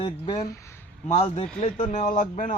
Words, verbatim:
দেখবেন, মাল দেখলেই তো নেওয়া লাগবে না।